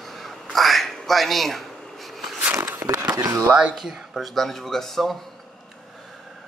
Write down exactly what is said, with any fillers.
Ai, vai, Ninho. Deixa aquele like para ajudar na divulgação.